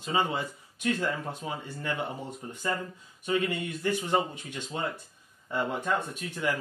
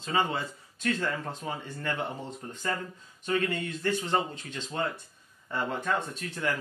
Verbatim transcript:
So in other words, two to the n plus one is never a multiple of seven. So we're going to use this result which we just worked, uh, worked out. So two to the n